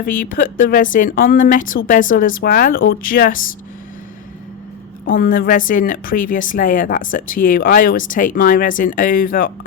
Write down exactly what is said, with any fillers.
whether you put the resin on the metal bezel as well or just on the resin previous layer, that's up to you. I always take my resin over